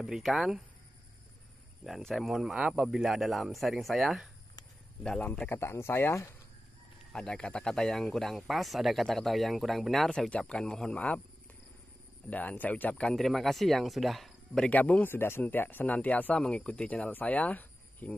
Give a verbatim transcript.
berikan. Dan saya mohon maaf apabila dalam sharing saya, dalam perkataan saya ada kata-kata yang kurang pas, ada kata-kata yang kurang benar, saya ucapkan mohon maaf. Dan saya ucapkan terima kasih yang sudah bergabung, sudah senantiasa mengikuti channel saya.